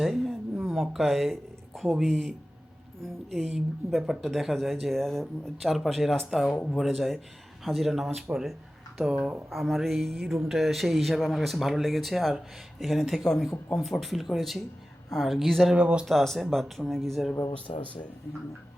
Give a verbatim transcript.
মক্কায় খুবই এই ব্যাপারটা দেখা যায় যে চারপাশে রাস্তাও ভরে যায়, হাজিরা নামাজ পড়ে। তো আমার এই রুমটা সেই হিসাবে আমার কাছে ভালো লেগেছে, আর এখানে থেকেও আমি খুব কমফোর্ট ফিল করেছি। আর গিজারের ব্যবস্থা আছে, বাথরুমে গিজারের ব্যবস্থা আছে এখানে।